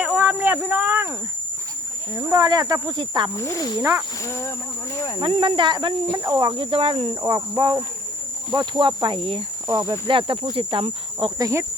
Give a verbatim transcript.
อ้อมเนี่ยพี่น้องมันบ่แล้วแต่ผู้สิต่ำนี่หลีเนาะเออมันมันมันได้มันมันออกอยู่แต่ว่าออกบ่บ่ทั่วไปออกแบบแล้วแต่ผู้สิต่ำออกแต่เฮ็ด